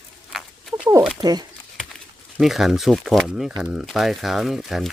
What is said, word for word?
โอ้โหเท่มีขันสุบผอมมีขันปลายขาวมีขัน